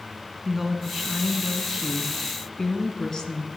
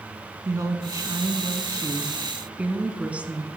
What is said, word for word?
Lord, I invite you, Pilgrim person,